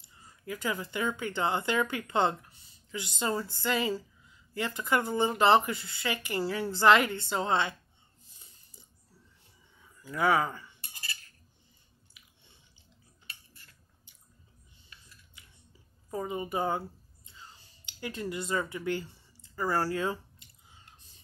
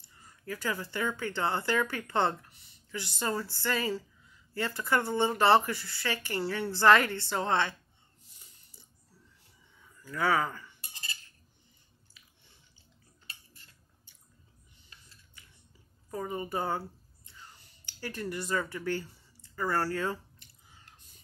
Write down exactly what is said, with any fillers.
You have to have a therapy dog, a therapy pug, because it's so insane. You have to cuddle the little dog because you're shaking. Your anxiety's so high. Yeah. Poor little dog. It didn't deserve to be around you.